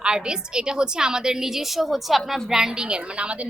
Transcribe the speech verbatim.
Artist. এটা হচ্ছে আমাদের নিজস্ব হচ্ছে আপনার ব্র্যান্ডিং এর, মানে আমাদের